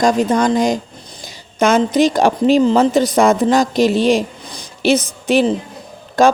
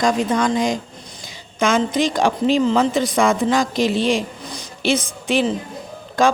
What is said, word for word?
का विधान है। तांत्रिक अपनी मंत्र साधना के लिए इस दिन का